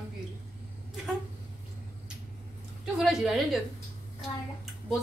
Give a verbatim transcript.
Tu voulais gérer de bon